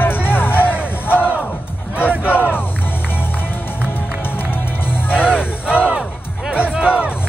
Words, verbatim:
Let's go!